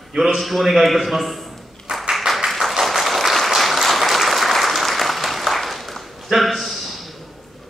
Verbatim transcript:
よろしくお願いいたします。ジャッジ